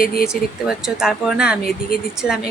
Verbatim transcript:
দিয়েছি দেখতে পাচ্ছ। তারপর না আমি এদিকে দিচ্ছিলাম